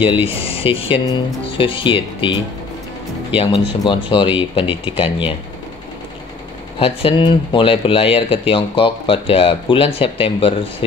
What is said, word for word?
Visualization Society yang mensponsori pendidikannya. Hudson mulai berlayar ke Tiongkok pada bulan September